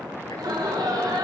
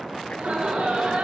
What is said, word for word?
(no speech)